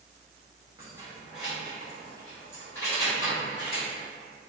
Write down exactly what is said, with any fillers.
(no speech)